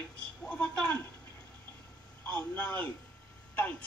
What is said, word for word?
What have I done? Oh no, don't